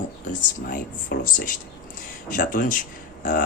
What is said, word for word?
îți mai folosește. Și atunci